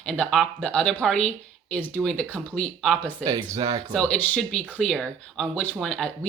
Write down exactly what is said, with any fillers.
and the op- the other party is doing the complete opposite. Exactly. So it should be clear on which one we